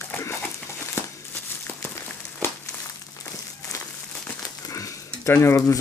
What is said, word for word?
Daniel robił